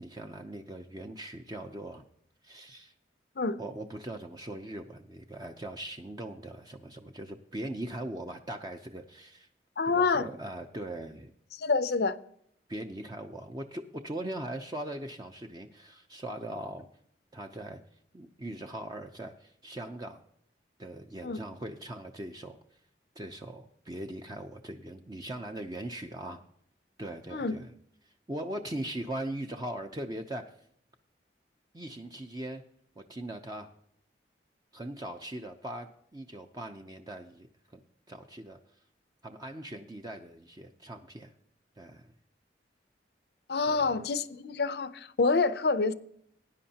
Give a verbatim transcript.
你像那那个原曲叫做，嗯，我我不知道怎么说日文，那个呃叫行动的什么什么，就是别离开我吧，大概这个这个说啊，呃对，是的，是的，别离开我。我昨我昨天还刷到一个小视频，刷到他在玉置浩二在香港的演唱嗯会唱了这首这首《别离开我》这原李香兰的原曲啊。对对对，嗯我我挺喜欢玉置浩二，特别在疫情期间，我听了他很早期的八一九八零年代以很早期的他们安全地带的一些唱片。对哦，对，其实玉置浩，我也特别。